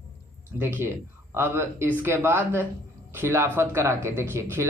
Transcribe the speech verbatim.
देखिए अब इसके बाद खिलाफत करा के, देखिए खिला